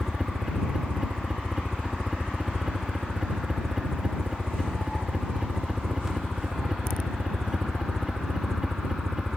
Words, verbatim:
(no speech)